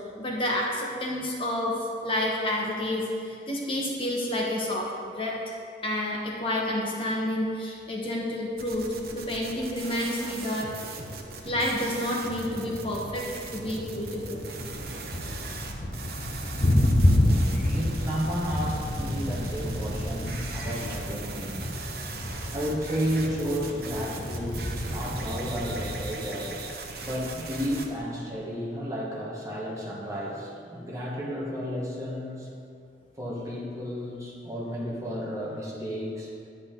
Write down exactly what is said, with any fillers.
but the acceptance of life as it is. This peace feels like a soft breath and a quiet understanding, a gentle truth. The painting reminds me that life does not need to be perfect to be beautiful. If someone asked me the same question about everything, I would say you chose gratitude, not all by the behavior, but deep and steady, you know, like a silent sunrise. Gratitude for lessons, for peoples, or maybe for uh, mistakes,